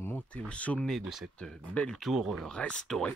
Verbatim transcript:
Monter au sommet de cette belle tour restaurée.